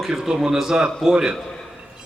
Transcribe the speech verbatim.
Років тому назад поряд